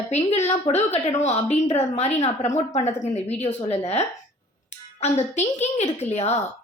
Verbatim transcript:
பெண்கள்லாம் புடவை கட்டணும் அப்படின்ற மாதிரி நான் ப்ரமோட் பண்ணதுக்கு இந்த வீடியோ சொல்லலை. அந்த திங்கிங் இருக்கு இல்லையா,